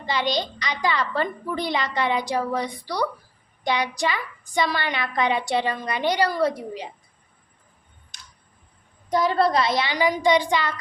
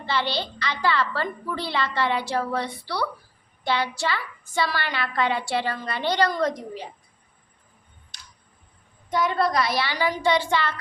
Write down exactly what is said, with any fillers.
प्रकारे आता आपण पुढील आकाराच्या वस्तू त्याच्या समान आकाराच्या रंगाने रंग देऊयात. तर बघा, यानंतरचा